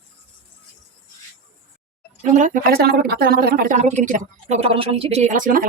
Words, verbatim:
বন্ধুরা fried rice রান্না করবো, ভাতটা রান্না করবো, এখন ফ্রাইড রাইস রান্না করবো, নিচ্ছি দেখো গোটা গরম মশলা নিচ্ছি, বেশি এলাচ ছিল না,